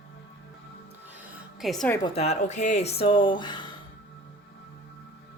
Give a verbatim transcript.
Okay, sorry about that. Okay, so